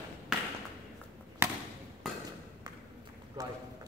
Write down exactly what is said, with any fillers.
Right.